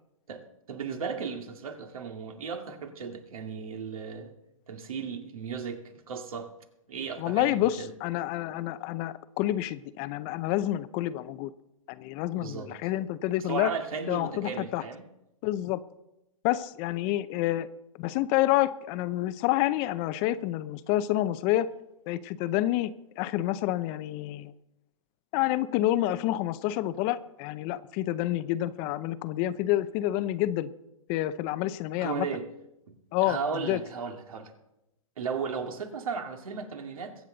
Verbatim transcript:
ط- طب بالنسبه لك المسلسلات والافلام عموما ايه اكتر حاجه بتشدك؟ يعني التمثيل، الميوزك، القصه، ايه اكتر حاجه والله بص، بتشدك؟ انا انا انا انا كل بيشدني، يعني انا انا لازم إن الكل يبقى موجود، يعني لازم إن الحاجات بالظبط. اللي انت بتدي بس هو كلها عمل تبقى فني محطوطه في حته متكامل، واحده. فاهم؟ بالظبط. بس يعني ايه آه، بس انت ايه رايك؟ انا بصراحه يعني انا شايف ان المستوى السينما المصريه بقت في تدني اخر مثلا، يعني يعني ممكن نقول من ألفين وخمستاشر وطلع، يعني لا في تدني جدا في الاعمال الكوميديه، في في تدني جدا في في الاعمال السينمائيه عامه. كوميديا. اه هقول بالذات. لك هقول لك هقول لك لو لو بصيت مثلا على سينما الثمانينات